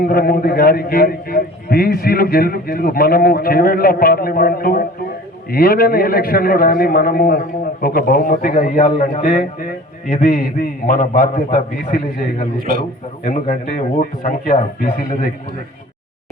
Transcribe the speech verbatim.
నరేంద్ర మోదీ గారికి బీసీలు గెలుపు మనము చేవెళ్ల పార్లమెంటు ఏదైనా ఎలక్షన్ లో రాని మనము ఒక బహుమతిగా ఇవ్వాలంటే ఇది మన బాధ్యత. బీసీలు చేయగలుగుతారు, ఎందుకంటే ఓటు సంఖ్య బీసీలదే ఎక్కువ.